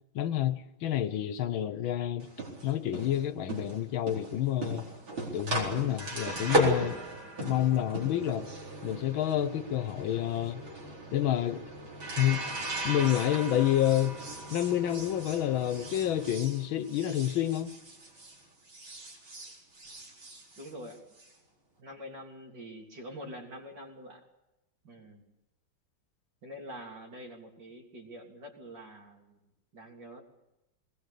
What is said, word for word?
lắm ha. Cái này thì sau này mà ra nói chuyện với các bạn bè Âu Châu thì cũng uh, tự hào lắm nè, và cũng uh, mong là không biết là mình sẽ có cái cơ hội uh, để mà mừng lại không, tại vì uh, năm mươi năm cũng không phải là, là một cái uh, chuyện sẽ diễn ra thường xuyên không? Đúng rồi ạ. năm mươi năm thì chỉ có một lần năm mươi năm thôi bạn. Ừ. Thế nên là đây là một cái kỷ niệm rất là đáng nhớ.